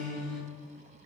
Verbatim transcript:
(no speech)